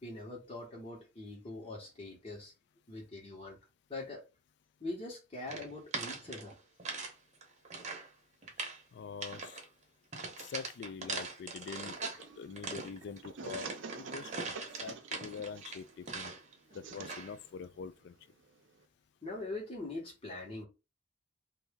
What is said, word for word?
We never thought about ego or status with anyone, but uh, we just care about each other. Uh, exactly like we didn't need a reason to talk. We just sat together and shared tiffin. That was enough for a whole friendship. Now everything needs planning.